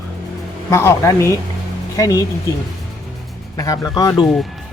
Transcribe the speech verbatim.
มาออกด้านนี้แค่นี้จริงๆนะครับแล้วก็ดู